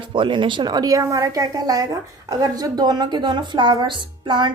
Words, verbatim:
Pollination. और ये हमारा क्या कहलाएगा, अगर जो दोनों के दोनों फ्लावर्स प्लांट